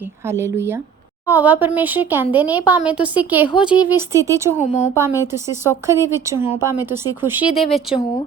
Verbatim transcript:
Hallelujah. Jehovah ਪਰਮੇਸ਼ਰ ਕਹਿੰਦੇ ਨੇ ਭਾਵੇਂ ਤੁਸੀਂ ਕਿਹੋ ਜਿਹੀ ਵੀ ਸਥਿਤੀ 'ਚ ਹੋਵੋ, ਭਾਵੇਂ ਤੁਸੀਂ ਸੁੱਖ ਦੇ ਵਿੱਚ ਹੋ, ਭਾਵੇਂ ਤੁਸੀਂ ਖੁਸ਼ੀ ਦੇ ਵਿੱਚ ਹੋ,